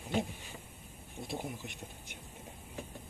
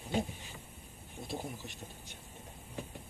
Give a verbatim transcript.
ね、男の子一人ち。